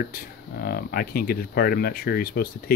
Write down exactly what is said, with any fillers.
Um, I can't get it apart. I'm not sure you're supposed to take